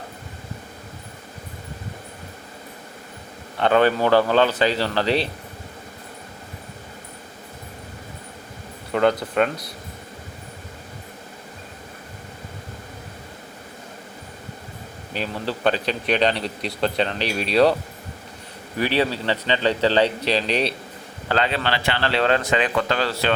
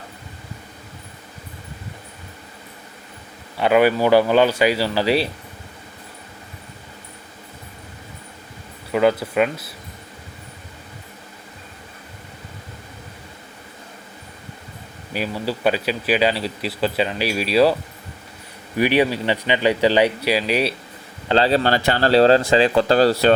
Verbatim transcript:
అరవై మూడు అంగుళాల సైజు ఉన్నది. చూడవచ్చు ఫ్రెండ్స్. మీ ముందుకు పరిచయం చేయడానికి తీసుకొచ్చానండి ఈ వీడియో. వీడియో మీకు నచ్చినట్లయితే లైక్ చేయండి. అలాగే మన ఛానల్ ఎవరైనా సరే కొత్తగా చూసే